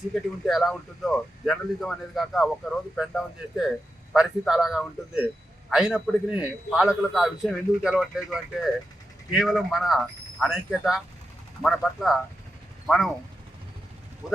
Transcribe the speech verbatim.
చీకటి ఉంటే ఎలా ఉంటుందో జర్నలిజం అనేది కాక ఒక్కరోజు పెన్ డౌన్ చేస్తే పరిస్థితి అలాగా ఉంటుంది. అయినప్పటికీ పాలకులకు ఆ విషయం ఎందుకు తెలవట్లేదు అంటే కేవలం మన అనైక్యత, మన పట్ల మనం